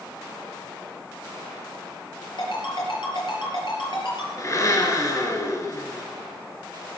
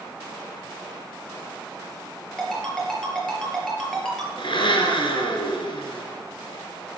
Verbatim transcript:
(no speech)